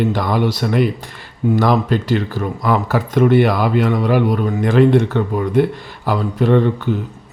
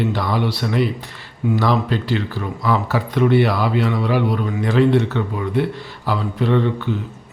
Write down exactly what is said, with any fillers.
இந்த ஆலோசனை நாம் பெற்றிருக்கிறோம். ஆம், கர்த்தருடைய ஆவியானவரால் ஒருவன் நிறைந்திருக்கிற பொழுது அவன் பிறருக்கு